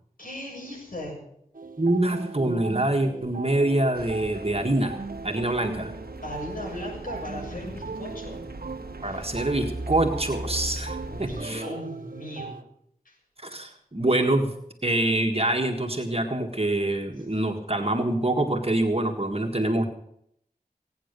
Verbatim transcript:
¿Qué dice? Una tonelada y media de, de harina, harina blanca. Harina blanca para hacer bizcocho. Para hacer bizcochos. Dios mío. Bueno, eh, ya ahí entonces ya como que nos calmamos un poco porque digo, bueno, por lo menos tenemos